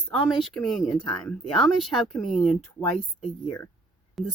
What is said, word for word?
Amish communion time. The Amish have communion twice a year.